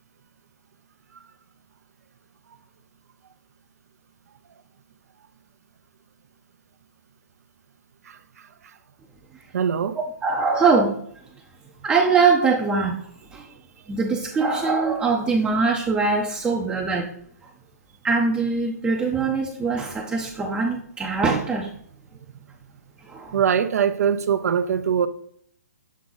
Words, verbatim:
Hello. Oh, I love that one. The description of the marsh were so vivid, and the protagonist was such a strong character. Right, I felt so connected to her.